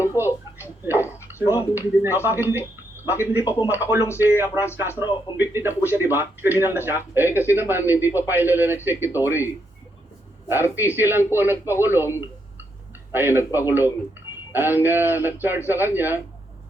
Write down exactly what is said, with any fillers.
Po. So, uh, bakit hindi bakit hindi pa po mapakulong si uh, Franz Castro? Convicted na po siya, di ba? Criminal na siya. Eh kasi naman hindi pa final na executory. R T C lang po nagpakulong. Ay nagpakulong. Ang uh, nag-charge sa kanya